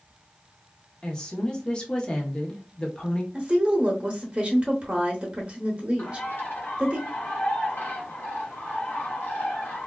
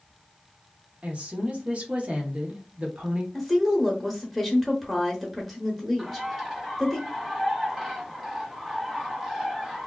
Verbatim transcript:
As soon as this was ended, the pony... A single look was sufficient to apprise the pretended leech that the